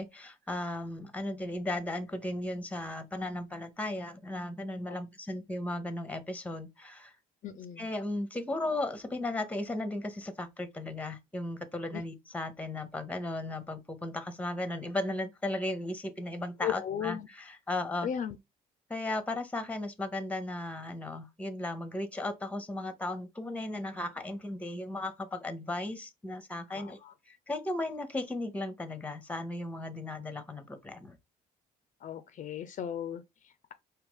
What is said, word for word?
um, ano din idadaan ko din yun sa pananampalataya na ganon malampasan ko yung mga ganong episode. Mm. Kasi, hmm, siguro sabihin na natin isa na din kasi sa factor talaga yung katulad Hmm. ng dito sa'tin na 'pag ano na 'pag pupunta ka sa mga ganon iba na lang talaga yung iisipin ng ibang tao 'di ba? Oo. Oo. Kaya Kaya para sa'kin mas maganda na ano, yun lang mag-reach out ako sa mga taong tunay na nakakaintindi yung makakapag-advice na sa'kin o kahit yung may nakikinig lang talaga sa ano yung mga dinadala ko na problema. Okey. So,